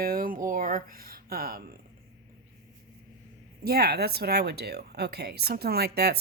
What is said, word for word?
room, or um, yeah, that's what I would do. Okay, something like that.